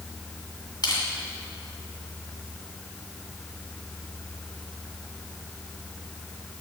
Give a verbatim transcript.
(no speech)